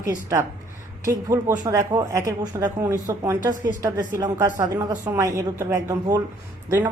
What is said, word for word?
খ্রিস্টাব্দ। ঠিক ভুল প্রশ্ন দেখো, একের প্রশ্ন দেখো উনিশশো পঞ্চাশ খ্রিস্টাব্দে শ্রীলঙ্কার স্বাধীনতার সময়, এর উত্তর একদম ভুল। দুই নম্বর